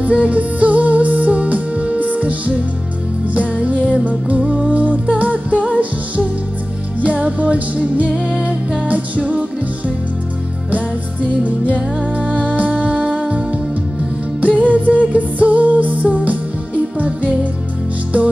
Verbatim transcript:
Ты к Иисусу и скажи: я не могу так дальше жить, я больше не хочу грешить, прости меня. Приди к Иисусу и поверь, что